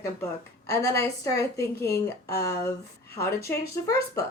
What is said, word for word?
second book. And then I started thinking of how to change the first book.